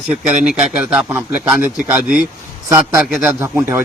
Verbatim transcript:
शेतकऱ्यांनी काय करायचं, आपण आपल्या कांद्याची काळजी सात तारखेच्या झाकून ठेवायची.